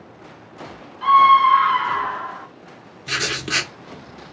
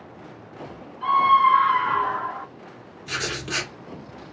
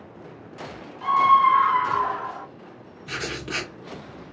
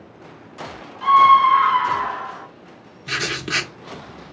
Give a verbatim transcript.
(no speech)